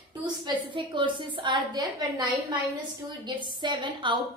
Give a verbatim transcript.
Two specific courses are there. When nine minus two gives seven, out